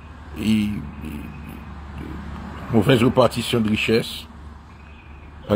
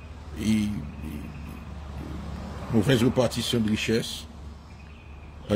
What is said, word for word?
et, et, mauvaise répartition de richesse.